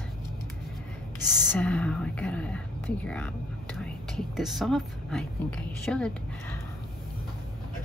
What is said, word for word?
So I gotta figure out, do I take this off? I think I should.